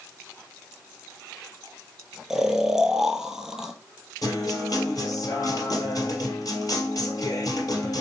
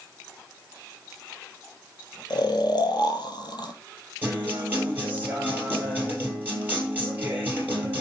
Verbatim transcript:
(no speech)